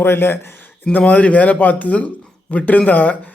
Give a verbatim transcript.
முறையில் இந்த மாதிரி வேலை பார்த்து விட்டிருந்தா